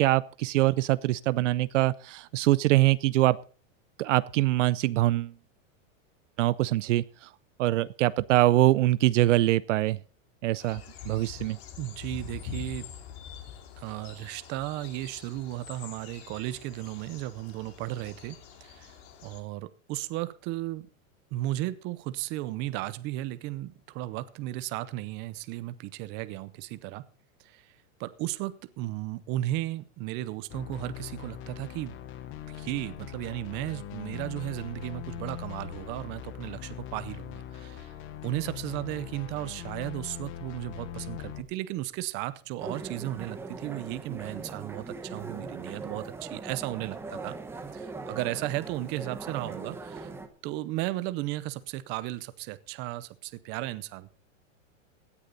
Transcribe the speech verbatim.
क्या आप किसी और के साथ रिश्ता बनाने का सोच रहे हैं कि जो आप आपकी मानसिक भावनाओं को समझे और क्या पता वो उनकी जगह ले पाए, ऐसा भविष्य में? जी, देखिए अ, रिश्ता ये शुरू हुआ था हमारे कॉलेज के दिनों में जब हम दोनों पढ़ रहे थे और उस वक़्त मुझे तो खुद से उम्मीद आज भी है लेकिन थोड़ा वक़्त मेरे साथ नहीं है इसलिए मैं पीछे रह गया हूँ किसी तरह। पर उस वक़्त उम, उन्हें मेरे दोस्तों को हर किसी को लगता था कि ये मतलब यानी मैं मेरा जो है ज़िंदगी में कुछ बड़ा कमाल होगा और मैं तो अपने लक्ष्य को पा ही लूँगा। उन्हें सबसे ज़्यादा यकीन था और शायद उस वक़्त वो मुझे बहुत पसंद करती थी, लेकिन उसके साथ जो और चीज़ें उन्हें लगती थी वो ये कि मैं इंसान बहुत अच्छा हूँ, मेरी नीयत बहुत अच्छी है, ऐसा उन्हें लगता था। अगर ऐसा है तो उनके हिसाब से रहा होगा। तो मैं मतलब दुनिया का सबसे काबिल, सबसे अच्छा, सबसे प्यारा इंसान